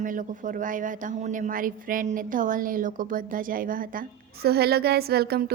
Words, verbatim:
અમે લોકો ફરવા આવ્યા હતા, હું ને મારી ફ્રેન્ડ ને ધવલ ને એ લોકો બધા જ આવ્યા હતા. So hello guys, welcome to